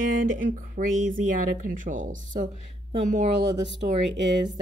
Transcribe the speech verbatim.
and crazy out of control. So the moral of the story is that